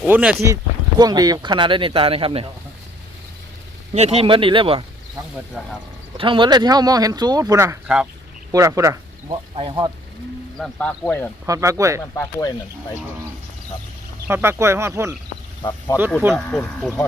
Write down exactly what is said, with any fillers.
โอ้เนื้อที่กว้างดีขนาดได้ในตานะครับเนี่ยเนื้อที่เหมือนนี่เลยบ่ทั้งหมดแล้วครับทั้งหมดเลยที่เขามองเห็นสูดพุ่นนะครับพุ่นอ่ะพุ่นอ่ะไอฮอดนั่นปลากล้วยนั่นฮอดปลากล้วยนั่นปลากล้วยนั่นไปครับฮอดปลากล้วยฮอดพุ่นครับฮอดพุ่นพุ่นพุ่นฮอ